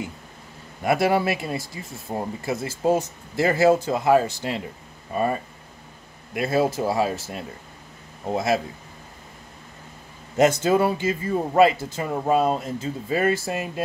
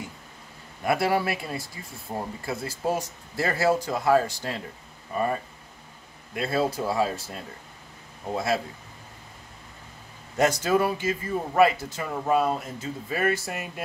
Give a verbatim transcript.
Not that I'm making excuses for them, because they supposed they're held to a higher standard. All right, they're held to a higher standard, or what have you. That still don't give you a right to turn around and do the very same damn